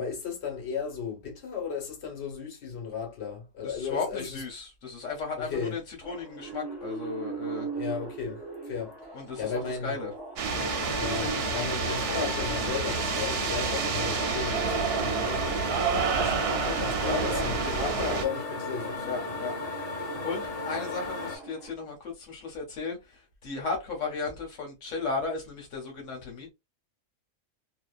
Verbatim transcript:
Ist das dann eher so bitter oder ist das dann so süß wie so ein Radler? Also das ist also überhaupt nicht süß. Das ist einfach, hat okay. einfach nur den zitronigen Geschmack. Also, äh, ja, okay, fair. Und das ja, ist auch das Geile. Ja, und eine Sache muss ich dir jetzt hier nochmal kurz zum Schluss erzählen. Die Hardcore-Variante von Chelada ist nämlich der sogenannte Meat